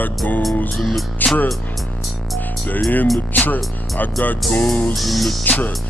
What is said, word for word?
I got goons in the trap, they in the trap. I got goons in the trap.